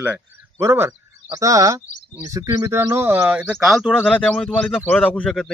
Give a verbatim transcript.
आहे, बरोबर. आता शेतकरी मित्रांनो, इथं काल तोडा झाला त्यामुळे तुम्हाला इथं फळं दाखवू शकत नाही.